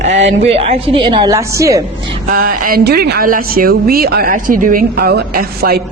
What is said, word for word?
And we're actually in our last year. Uh, and during our last year, we are actually doing our F Y P.